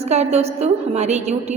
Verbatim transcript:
नमस्कार दोस्तों, हमारे यूट्यूब